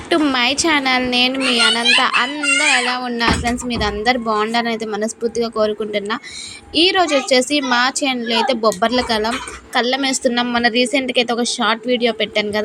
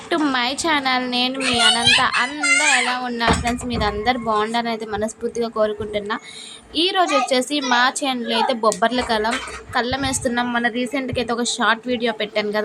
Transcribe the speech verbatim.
To my channel, నేను మీ అనంత. అందరూ ఎలా ఉన్నారు ఫ్రెండ్స్? మీరు అందరు బాగుండాలని అయితే మనస్ఫూర్తిగా కోరుకుంటున్నా. ఈరోజు వచ్చేసి మా ఛానల్ అయితే బొబ్బర్ల కలం కళ్ళం వేస్తున్నాం. మన రీసెంట్గా అయితే ఒక షార్ట్ వీడియో పెట్టాను కదా,